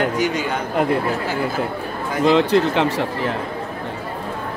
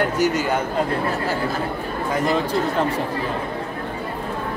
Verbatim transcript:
జీవి కాదు. అదే వచ్చి ఇట్లా థమ్స్ అప్.